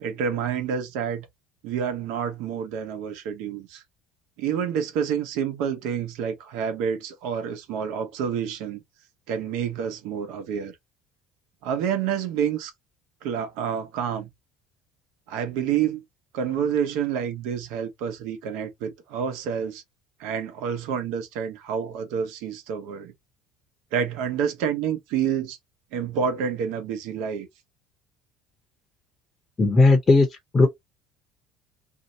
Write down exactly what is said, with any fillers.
It reminds us that we are not more than our schedules. Even discussing simple things like habits or a small observation can make us more aware. Awareness brings cla uh, calm. I believe conversation like this help us reconnect with ourselves and also understand how others sees the world. That understanding feels important in a busy life. That is true.